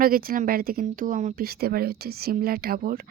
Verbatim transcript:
আমরা গেছিলাম বেড়াতে, কিন্তু আমার পিসিদের বাড়ি হচ্ছে সিমলা টাবর।